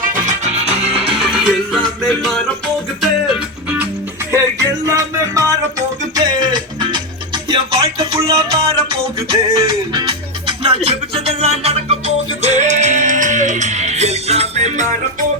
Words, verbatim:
எல்லாமே மாற போகுது, எல்லாமே மாற போகுது, என் வாழ்க்கை ஃபுல்லா மாற போகுது, நான் ஜெபிச்சதெல்லாம் நடக்க போகுது. எல்லாமே மாற போகுது.